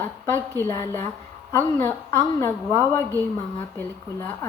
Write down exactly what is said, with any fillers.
at pagkilala ang, ang nagwawaging mga pelikula